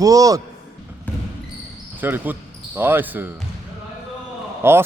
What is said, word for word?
굿. 재열이 굿. 나이스. 아